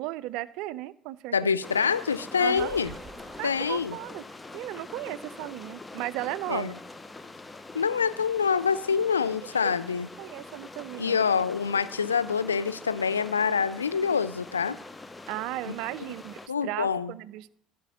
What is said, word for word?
Loiro deve ter, né? Com certeza. Da Biostratos? Tem. Uhum. Tem. Ah, Menina, não conheço essa linha. Mas ela é nova. É. Não é tão nova assim não, sabe? Não conheço, eu nunca vi. E ó, o matizador deles também é maravilhoso, tá? Ah, eu imagino. Biostrato, quando é biostrato.